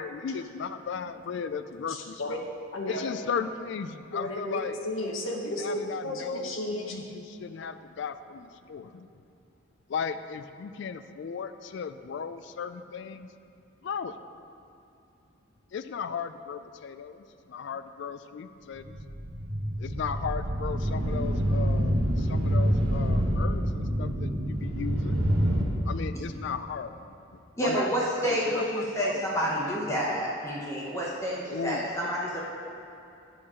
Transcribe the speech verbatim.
He is not buying bread at the grocery store. It's just certain things I feel like, now that I know, you just shouldn't have to buy from the store. Like, if you can't afford to grow certain things, grow it. It's not hard to grow potatoes. It's not hard to grow sweet potatoes. It's not hard to grow some of those, uh, some of those uh, herbs and stuff that you be using. I mean, it's not hard. Yeah, but what stage would you say somebody do that at, Eugene? What stage is that? Somebody's a